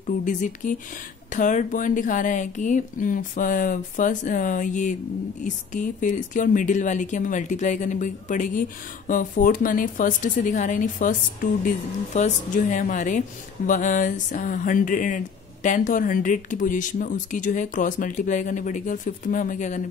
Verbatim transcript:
Two digit की। Third point दिखा रहा है कि फर्स्ट ये इसकी फिर इसकी और मिडिल वाली की हमें मल्टीप्लाई करनी पड़ेगी। फोर्थ माने फर्स्ट से दिखा रहा है, यानी फर्स्ट टू फर्स्ट जो है हमारे हंड्रेड टेंथ और हंड्रेड की पोजीशन में उसकी जो है क्रॉस मल्टीप्लाई करनी पड़ेगी। और फिफ्थ में हमें क्या करनी